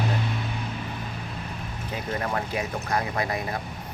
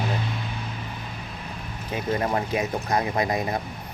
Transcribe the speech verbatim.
นี่คือน้ำมันแกงตกค้างอยู่ภายในนะครับ